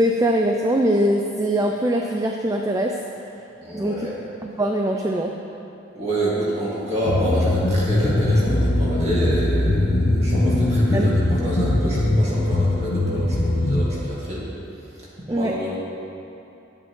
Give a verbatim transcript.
Je vais faire exactement, mais c'est un peu la filière qui m'intéresse, donc à voir éventuellement. Ouais, écoute, en tout cas, moi je suis très intéressé de parler. Je suis en train de très bien de partager un peu ce que moi je suis encore un peu là de pour la psychiatrie. Ouais.